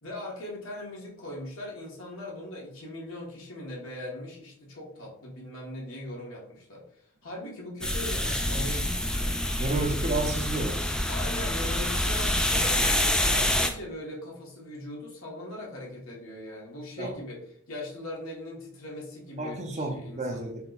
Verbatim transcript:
Ve arkaya bir tane müzik koymuşlar. İnsanlar bunu da iki milyon kişi mi ne beğenmiş, işte çok tatlı bilmem ne diye yorum yapmışlar. Halbuki bu kötü. Yani böyle kafası vücudu sallanarak hareket ediyor yani. Bu şey gibi, yaşlıların elinin titremesi gibi. Parkinson benzeri.